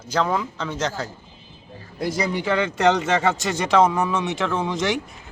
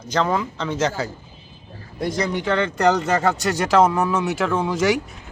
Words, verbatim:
যেমন আমি দেখাই, এই যে মিটারের তেল দেখাচ্ছে যেটা অন্য অন্য মিটার অনুযায়ী